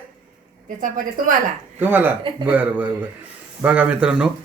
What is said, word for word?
त्या चपात्या तुम्हाला तुम्हाला बरं बरं बरं. बघा मित्रांनो